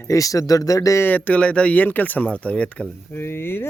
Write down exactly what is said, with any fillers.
ಇಷ್ಟು ದೊಡ್ಡ ದೊಡ್ಡ ಎತ್ತುಗಳಾಯ್ತಾವೆ. ಏನು ಕೆಲಸ ಮಾಡ್ತಾವೆ ಎತ್ತುಗಳು?